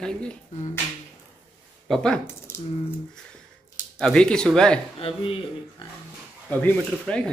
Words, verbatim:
खाएंगे पापा? अभी की सुबह? अभी अभी अभी मटर फ्राई खाएंगे।